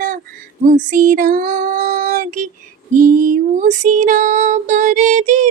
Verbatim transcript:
ಉಸಿರಾಗಿ ಈ ಉಸಿರ ಬರೆದಿ